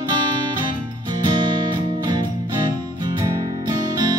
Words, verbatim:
(no speech)